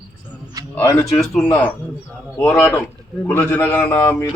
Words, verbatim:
ఆయన చేస్తున్న పోరాటం కుల జనగణన మీద